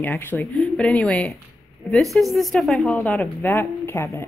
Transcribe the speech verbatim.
actually. But anyway, this is the stuff I hauled out of that cabinet.